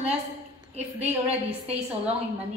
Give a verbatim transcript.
Unless if they already stay so long in Manila.